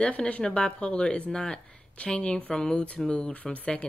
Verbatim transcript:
The definition of bipolar is not changing from mood to mood, from second